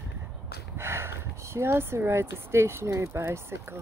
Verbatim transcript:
She also rides a stationary bicycle.